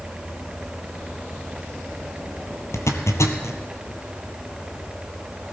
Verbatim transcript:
(no speech)